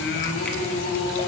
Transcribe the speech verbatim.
(no speech)